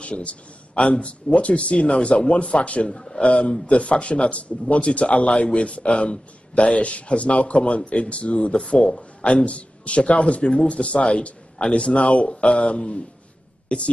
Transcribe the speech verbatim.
factions. And what we've seen now is that one faction, um, the faction that wanted to ally with um, Daesh, has now come on into the fore. And Shekau has been moved aside and is now, um, it